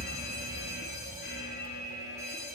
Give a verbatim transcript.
(no speech)